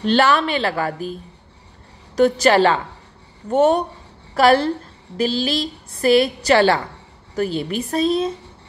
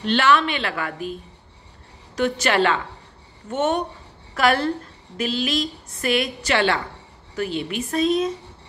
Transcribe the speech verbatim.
ला में लगा दी तो चला, वो कल दिल्ली से चला, तो ये भी सही है।